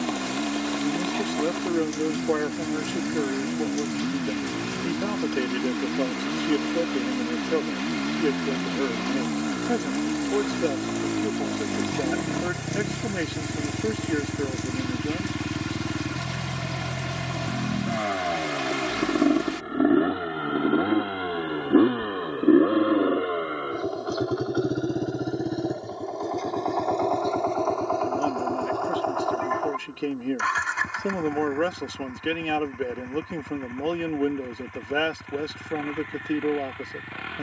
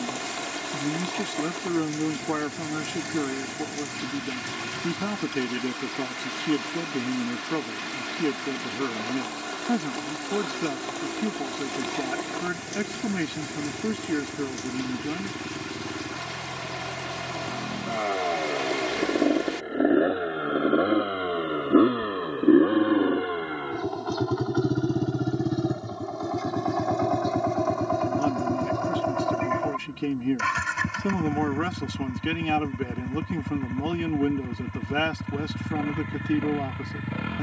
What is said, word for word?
Eustace left the room to inquire from her superiors what was to be done. He palpitated at the thoughts that she had fled to him in her trouble, he had fled to her in his. Presently, towards dusk, the pupils of the class heard exclamations from the first year's girls within the guns. Came here. Some of the more restless ones getting out of bed and looking from the mullioned windows at the vast west front of the cathedral opposite.